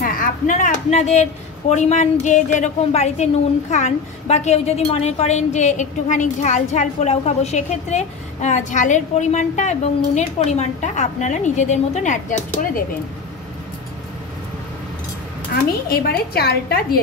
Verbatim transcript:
হ্যাঁ, আপনারা আপনাদের পরিমাণ যে যেরকম বাড়িতে নুন খান, বা কেউ যদি মনে করেন যে একটুখানি ঝাল ঝাল পোলাও খাবো, সেক্ষেত্রে ঝালের পরিমাণটা এবং নুনের পরিমাণটা আপনারা নিজেদের মতন অ্যাডজাস্ট করে দেবেন। আমি এবারে চালটা দিয়ে